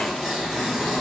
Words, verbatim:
(no speech)